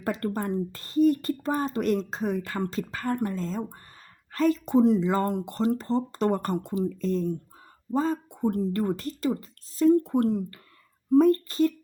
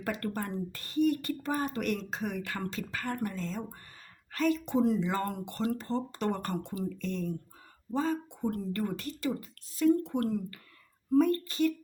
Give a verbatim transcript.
ปัจจุบันที่คิดว่าตัวเองเคยทำผิดพลาดมาแล้วให้คุณลองค้นพบตัวของคุณเองว่าคุณอยู่ที่จุดซึ่งคุณไม่คิด